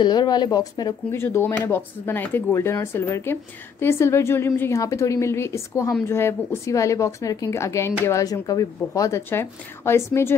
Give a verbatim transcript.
Silver वाले box में रखूंगी, जो दो मैंने बॉक्सेस बनाए थे गोल्डन और सिल्वर के। तो ये सिल्वर ज्वेलरी मुझे यहाँ पे थोड़ी मिल रही है, इसको हम जो है वो उसी वाले बॉक्स में रखेंगे। अगेन ये वाला झुमका भी बहुत अच्छा है और इसमें जो